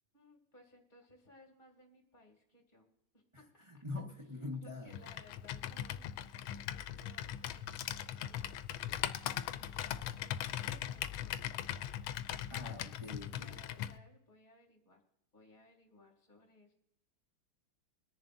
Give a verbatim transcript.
Mm, Pues entonces sabes más de mi país que yo, No, porque pregunta. la verdad no, no, Ah, ok, ok. no, ¿sabes? Voy a averiguar, voy a averiguar sobre eso.